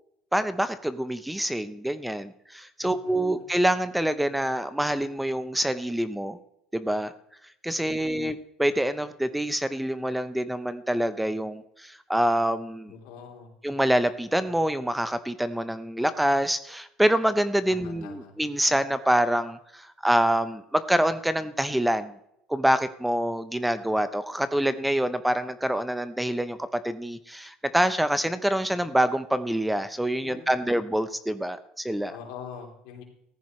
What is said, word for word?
Pare bakit ka gumigising, ganyan. So, kailangan talaga na mahalin mo yung sarili mo, 'di ba? Kasi by the end of the day, sarili mo lang din naman talaga yung, um, yung malalapitan mo, yung makakapitan mo ng lakas. Pero maganda din Tama, tama. minsan na parang, um, magkaroon ka ng dahilan kung bakit mo ginagawa 'to. Katulad ngayon na parang nagkaroon na ng dahilan yung kapatid ni Natasha kasi nagkaroon siya ng bagong pamilya. So, yun yung Thunderbolts, 'di ba, sila. Oo, yung